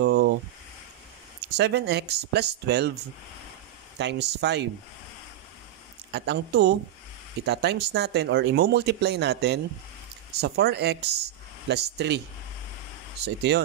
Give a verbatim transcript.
So, seven x plus twelve times five. At ang two, ita-times natin or i-multiply natin sa four x plus three. So, ito yun.